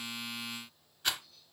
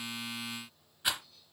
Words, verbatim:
(no speech)